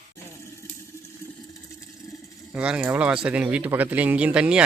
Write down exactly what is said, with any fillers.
பாருங்க எவ்வளோ வசதின்னு, வீட்டு பக்கத்துலேயே இங்கேயும் தண்ணி